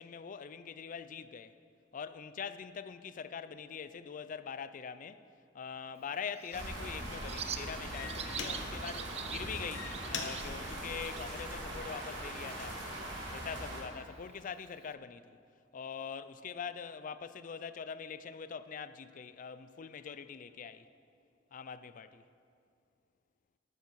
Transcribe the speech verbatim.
में वो अरविंद केजरीवाल जीत गए और उनचास दिन तक उनकी सरकार बनी थी ऐसे दो हज़ार बारह तेरह में, बारह या तेरह में कोई एक में बनी थी, तेरह में शायद बनी और उसके बाद गिर भी गई थी क्योंकि कांग्रेस ने सपोर्ट वापस ले लिया था, ऐसा सब हुआ था, सपोर्ट के साथ ही सरकार बनी थी। और उसके बाद वापस से दो हज़ार चौदह में इलेक्शन हुए तो अपने आप जीत गई, फुल मेजॉरिटी लेके आई आम आदमी पार्टी।